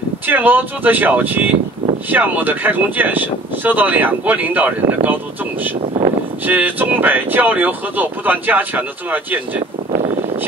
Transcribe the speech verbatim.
天鹅住宅小区项目的开工建设受到两国领导人的高度重视，是中北交流合作不断加强的重要见证。